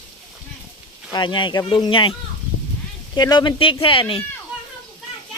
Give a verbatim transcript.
ป้าใหญ่กับลุงใหญ่เคโรแมนติกแท้นี่